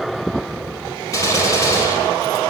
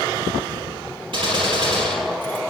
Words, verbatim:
(no speech)